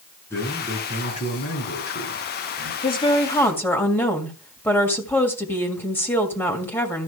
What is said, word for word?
Then they came to a mango tree. His very haunts are unknown, but are supposed to be in concealed mountain caverns